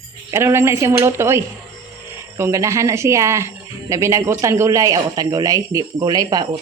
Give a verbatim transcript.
Karon lang na siya muluto oy. Kung ganahan na siya, na binagutan gulay, ah, utan gulay, di gulay pa, ut